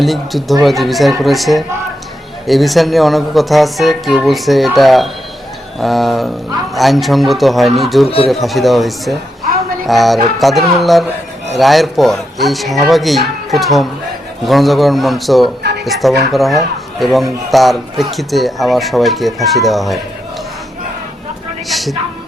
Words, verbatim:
লীগ যুদ্ধাপরাধী বিচার করেছে। এই বিচার নিয়ে অনেক কথা আছে। কেউ বলছে এটা আইনসঙ্গত হয়নি, জোর করে ফাঁসি দেওয়া হয়েছে। আর কাদের মোল্লার রায়ের পর এই শাহবাগেই প্রথম গণজাগরণ মঞ্চ স্থাপন করা হয় এবং তার প্রেক্ষিতে আবার সবাইকে ফাঁসি দেওয়া হয়।